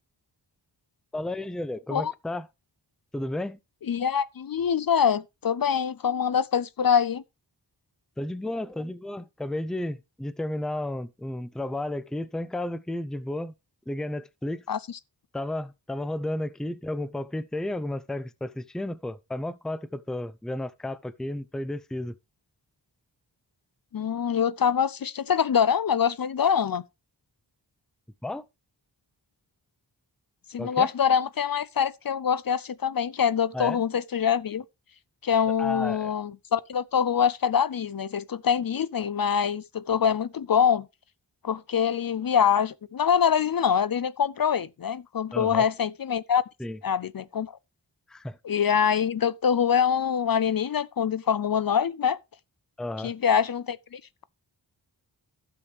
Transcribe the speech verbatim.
Fala aí, Júlia, como é que Oh, tá? Tudo bem? e aí, Jé? Tô bem, como anda as coisas por aí? Tô de boa, tô de boa. Acabei de, de terminar um, um trabalho aqui, tô em casa aqui, de boa. Liguei a Netflix, Assist... tava, tava rodando aqui. Tem algum palpite aí? Alguma série que você tá assistindo, pô? Faz mó cota que eu tô vendo as capas aqui e não tô indeciso. Hum, eu tava assistindo. Você gosta de dorama? Eu gosto muito de dorama. Qual? Se Qual não que gosta de é? dorama, tem umas séries que eu gosto de assistir também, que é Ah, Doctor Who, é? não sei se tu já viu. Que é Ah, um. Só que Doctor Who acho que é da Disney. Não sei se tu tem Disney, mas Doutor Who é muito bom, porque ele viaja. Na verdade, não é da Disney, não. A Disney comprou ele, né? Comprou aham, recentemente a Disney. sim. A Disney comprou. E aí, Doctor Who é um alienígena com de forma humanoide, né? Que Aham. viaja no tempo.